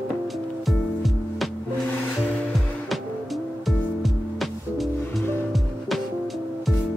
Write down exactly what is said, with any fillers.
(no speech)